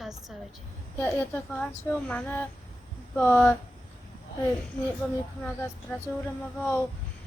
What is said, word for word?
خسته بشه. Jednocześnie mamy, bo mi pomagają z pracy uremował